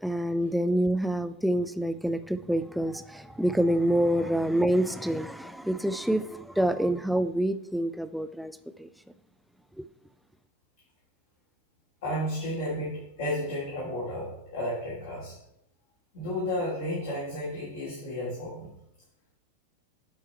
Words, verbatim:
And then you have things like electric vehicles becoming more uh, mainstream. It's a shift uh, in how we think about transportation. I'm still a bit hesitant about uh, electric cars, though the range anxiety is real for me.